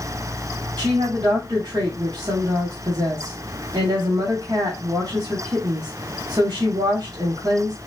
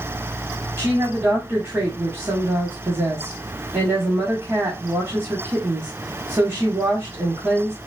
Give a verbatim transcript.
She had the doctor trait which some dogs possess, and as a mother cat washes her kittens, so she washed and cleansed